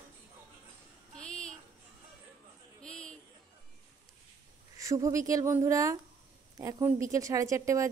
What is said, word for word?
শুভ বিকেল বন্ধুরা, এখন বিকেল সাড়ে চারটে বাজে।